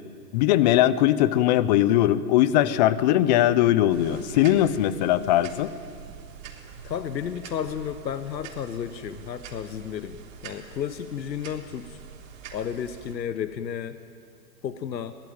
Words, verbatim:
Bir de melankoli takılmaya bayılıyorum. O yüzden şarkılarım genelde öyle oluyor. Senin nasıl mesela tarzın? Kanka benim bir tarzım yok. Ben her tarzı açayım. Her tarzı dinlerim. Yani klasik müziğinden tut, arabeskine, rapine, popuna,